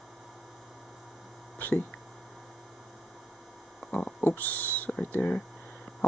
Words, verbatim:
See? Oh, oops, right there.